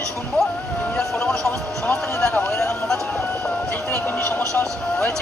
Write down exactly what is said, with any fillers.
শুনবো, তুমি যা ছোটো বড়ো সমস্ত সমস্ত কিছু দেখাবো, এরকম কথা ছিল। সেই থেকে কিডনির সমস্যা হয়েছে।